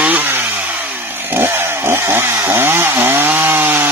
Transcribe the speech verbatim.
(no speech)